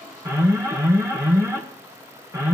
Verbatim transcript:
(no speech)